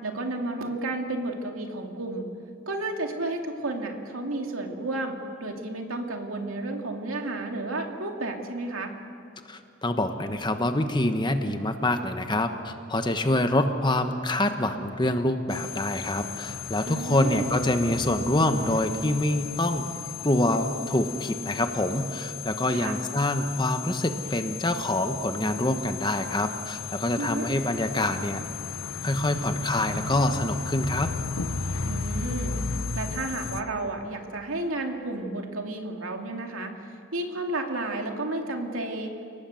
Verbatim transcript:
แล้วก็นำมารวมกันเป็นบทกวีของกลุ่มก็น่าจะช่วยให้ทุกคนน่ะเขามีส่วนร่วมโดยที่ไม่ต้องกังวลในเรื่องของเนื้อหาหรือว่ารูปแบบใช่ไหมคะต้องบอกเลยนะครับว่าวิธีนี้ดีมากๆเลยนะครับเพราะจะช่วยลดความคาดหวังเรื่องรูปแบบได้ครับแล้วทุกคนเนี่ยก็จะมีส่วนร่วมโดยที่ไม่ต้องกลัวถูกผิดนะครับผมแล้วก็ยังสร้างความรู้สึกเป็นเจ้าของผลงานร่วมกันได้ครับแล้วก็จะทำให้บรรยากาศเนี่ยค่อยๆผ่อนคลายแล้วก็สนุกขึ้นครับ อืมและถ้าหากว่าเราอะอยากจะให้งานกลุ่มบทกวีของเราเนี่ยนะคะมีความหลากหลายแล้วก็ไม่จำเจ